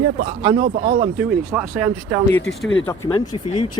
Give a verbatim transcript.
Yeah, but I know, but all I'm doing, it's like I say, I'm just down here just doing a documentary for YouTube.